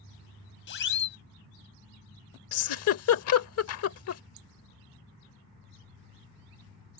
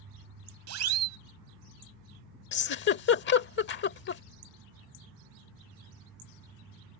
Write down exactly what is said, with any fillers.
(no speech)